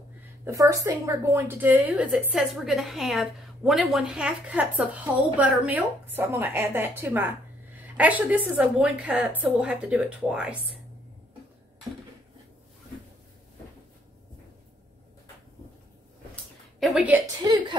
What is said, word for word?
The first thing we're going to do is it says we're going to have one and one half cups of whole buttermilk. So I'm going to add that to my, actually this is a one cup, so we'll have to do it twice. And we get two cups